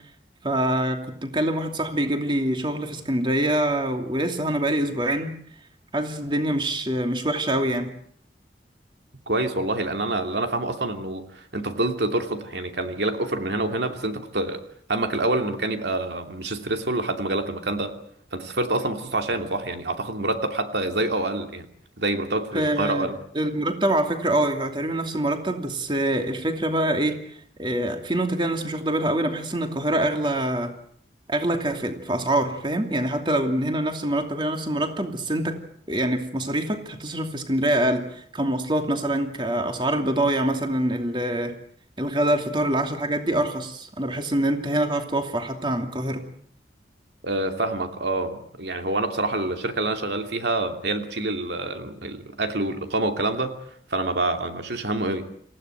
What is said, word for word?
فكنت مكلم واحد صاحبي يجيب لي شغل في اسكندرية، ولسه أنا بقالي أسبوعين. حاسس الدنيا مش مش وحشة أوي يعني. كويس والله، لان انا اللي انا فاهمه اصلا انه انت فضلت ترفض، يعني كان يجي لك اوفر من هنا وهنا، بس انت كنت همك الاول ان المكان يبقى مش ستريسفول لحد ما جالك المكان ده. فانت سافرت اصلا مخصوص عشانه، صح؟ يعني اعتقد مرتب حتى زيه او اقل، يعني زي مرتبات في القاهره او اقل. آه، المرتب على فكرة اه هو تقريبا نفس المرتب، بس آه، الفكرة بقى إيه؟ آه، في نقطة كده الناس مش واخدة بالها أوي. أنا بحس إن القاهرة أغلى، أغلى كفل في أسعار، فاهم يعني؟ حتى لو إن هنا نفس المرتب هنا نفس المرتب، بس أنت يعني في مصاريفك هتصرف في اسكندرية أقل، كمواصلات مثلا، كأسعار البضايع مثلا، ال- الغداء، الفطار، العشاء، الحاجات دي أرخص. أنا بحس إن أنت هنا تعرف توفر حتى عن القاهرة. آه، فاهمك. اه يعني هو انا بصراحه الشركه اللي انا شغال فيها هي اللي بتشيل ال- ال- الاكل والاقامه والكلام ده، فانا ما بشيلش همه قوي.